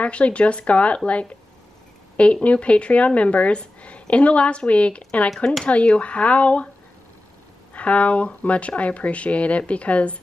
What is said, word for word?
I actually just got like eight new Patreon members in the last week, and I couldn't tell you how how much I appreciate it, because